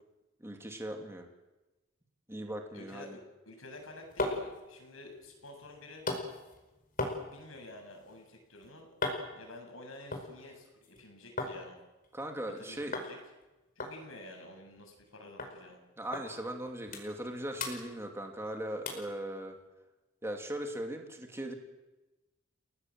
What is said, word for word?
Ülke şey yapmıyor. İyi bakmıyor ülkede, hani. Ülkeden kaynak değil. Şimdi sponsorun biri bilmiyor yani oyun sektörünü. Ya ben oynayayım niye yapayım diyecek ki yani. Kanka şey... Diyecek. Çünkü bilmiyor yani oyunun nasıl bir para kazanacağını. Aynı işte ben de onu diyecektim. Yatırımcılar şeyi bilmiyor kanka hala. E, ya şöyle söyleyeyim. Türkiye'de